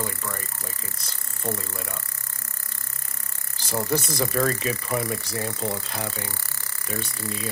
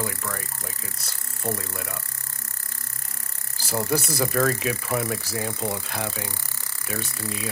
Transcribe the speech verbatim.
really bright, like it's fully lit up. So this is a very good prime example of having, there's the neon.